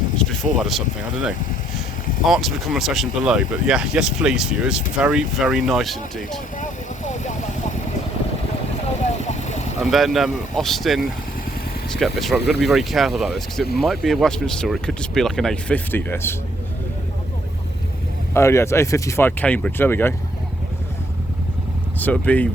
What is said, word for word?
Just before that or something, I don't know. Answer the comment section below, but yeah, yes please viewers, very, very nice indeed. And then um, Austin, let's get this right, we've got to be very careful about this, because it might be a Westminster, or it could just be like an A fifty this. Oh yeah, it's A fifty-five Cambridge, there we go. So it would be